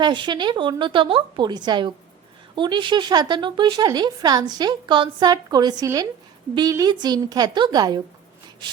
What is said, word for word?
ফ্যাশনের অন্যতম পরিচায়ক। উনিশশো সাতানব্বই সালে ফ্রান্সে কনসার্ট করেছিলেন বিলি জিন খ্যাত গায়ক।